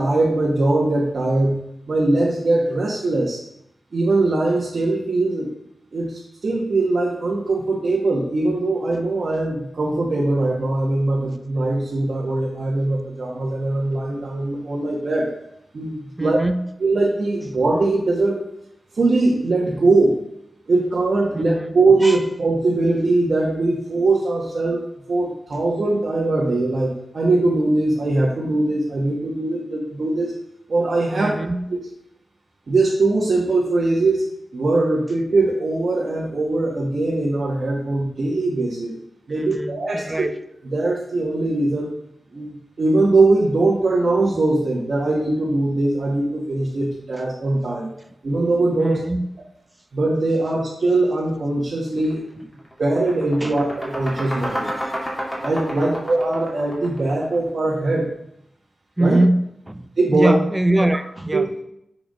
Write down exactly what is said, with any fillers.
tired, my jaw get tired, my legs get restless. Even lying still feels it still feel like uncomfortable, even though I know I am comfortable right now. I'm in my night suit, I'm I'm in my pajamas, and I'm lying down on my bed. Like Mm-hmm. feel like the body doesn't fully let go. It can't let go the responsibility that we force ourselves for thousand times a day. Like I need to do this, I have to do this, I need to do this, do this, or I have to Mm-hmm. do this. These two simple phrases were repeated over and over again in our head on daily basis. Maybe Mm-hmm. that's the, Right. that's the only reason. Even though we don't pronounce those things, that I need to do this, I need to finish this task on time. Even though we don't, Mm-hmm. but they are still unconsciously buried into our unconscious mind. Like, like they are at the back of our head, right? Mm-hmm. The body Yeah, you're right. Yeah.